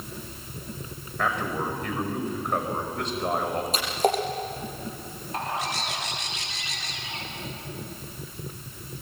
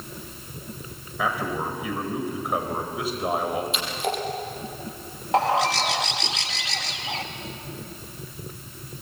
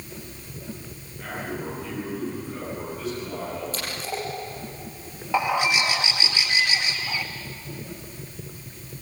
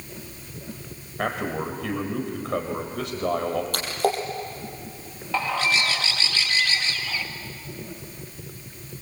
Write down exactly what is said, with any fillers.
Afterward, he removed the cover of this dial.